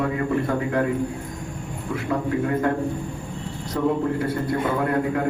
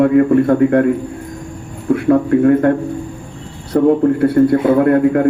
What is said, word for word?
विभागीय पोलीस अधिकारी कृष्णात पिंगळे साहेब, सर्व पोलीस स्टेशनचे प्रभारी अधिकारी,